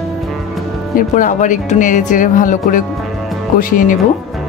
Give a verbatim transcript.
এরপর আবার একটু নেড়ে চেড়ে ভালো করে কষিয়ে নেব।